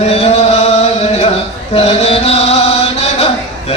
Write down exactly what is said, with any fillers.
na na na na